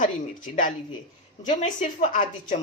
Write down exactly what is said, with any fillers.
हरी मिर्ची डाली हुई है, जो मैं सिर्फ आधी चम्मच